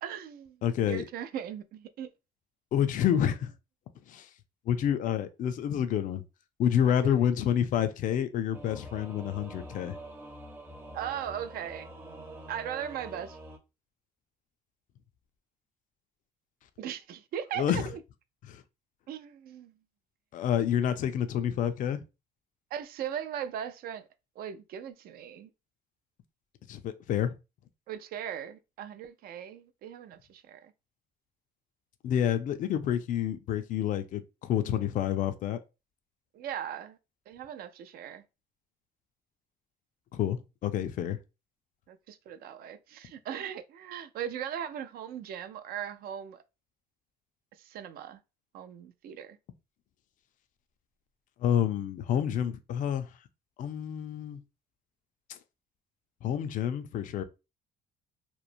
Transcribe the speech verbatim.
Okay. Your turn. Would you would you uh this, this is a good one. Would you rather win twenty-five K or your best friend win one hundred K? Oh, okay. I'd rather my best. uh, you're not taking the twenty-five K? Assuming my best friend would give it to me. It's fair. Would share one hundred K? They have enough to share. Yeah, they could break you break you like a cool twenty-five off that. Yeah, they have enough to share. Cool. Okay, fair. Let's just put it that way. Would you rather have a home gym or a home cinema, home theater? Um, home gym. Uh, um, home gym for sure.